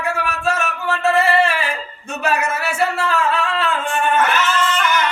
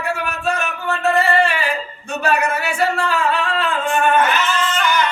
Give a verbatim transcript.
మంచాలు అప్పుమంటారే దుబ్బాక రమేశన్నా